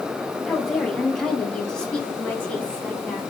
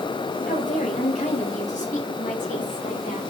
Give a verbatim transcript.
How very unkind of you to speak of my tastes like that.